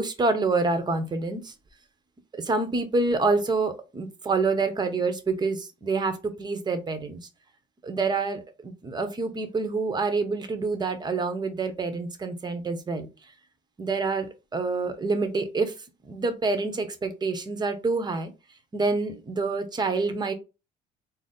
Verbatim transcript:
boost or lower our confidence. Some people also follow their careers because they have to please their parents. There are a few people who are able to do that along with their parents' consent as well. There are uh, limita- if the parents' expectations are too high, then the child might